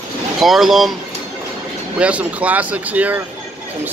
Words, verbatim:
Harlem. We have some classics here.